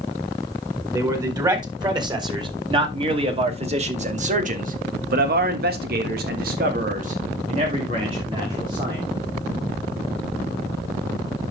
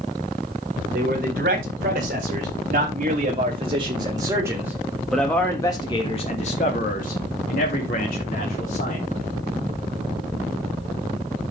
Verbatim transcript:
They were the direct predecessors not merely of our physicians and surgeons, but of our investigators and discoverers in every branch of natural science.